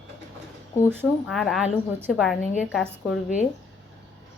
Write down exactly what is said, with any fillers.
কুসুম আর আলু হচ্ছে বার্নিংয়ের কাজ করবে।